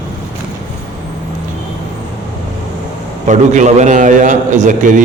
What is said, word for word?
പടുകിളവനായ സക്കരിയ